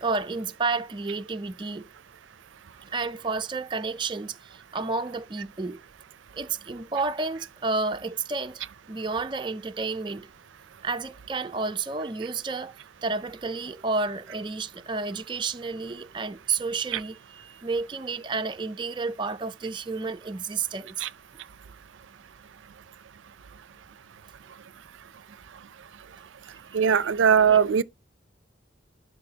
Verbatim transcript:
or inspire creativity and foster connections among the people. Its importance uh, extends beyond the entertainment, as it can also used uh, therapeutically or edu- uh, educationally and socially, making it an integral part of the human existence. Yeah, the